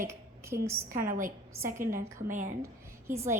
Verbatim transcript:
like King's kind of like second in command. He's like